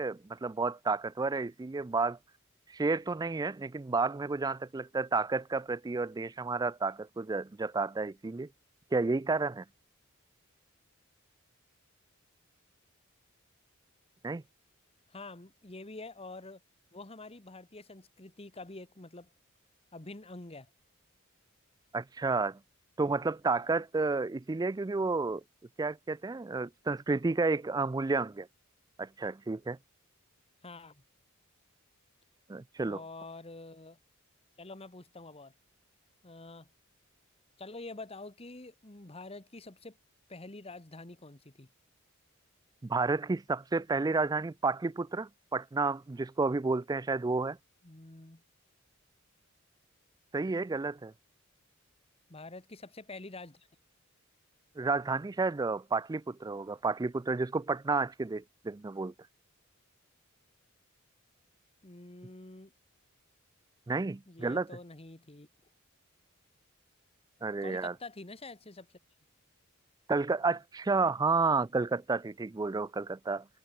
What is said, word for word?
मतलब बहुत ताकतवर है, इसीलिए बाघ, शेर तो नहीं है लेकिन बाघ मेरे को जहां तक लगता है ताकत का प्रतीक, और देश हमारा ताकत को ज- जताता है, इसीलिए क्या यही कारण है? नहीं। हाँ, ये भी है, और वो हमारी भारतीय संस्कृति का भी एक मतलब अभिन्न अंग है। अच्छा, तो मतलब ताकत अ, इसीलिए क्योंकि वो क्या कहते हैं, अ, संस्कृति का एक अमूल्य अंग है। अच्छा ठीक है। हाँ। अ, चलो। और चलो मैं पूछता हूँ अब और अ, चलो ये बताओ कि भारत की सबसे पहली राजधानी कौन सी थी? भारत की सबसे पहली राजधानी पाटलिपुत्र, पटना जिसको अभी बोलते हैं, शायद वो है। हम्म, सही है, गलत है? भारत की सबसे पहली राजधानी। राजधानी शायद अ, पाटलिपुत्र होगा, पाटलिपुत्र जिसको पटना आज के दे- दिन में बोलते हम्म, हैं। नहीं, ये गलत है? तो नहीं थी। अरे यार। कोलकाता थी ना शायद से सबसे पहले। कलक अच्छा, हाँ कलकत्ता थी, ठीक बोल रहे हो, कलकत्ता।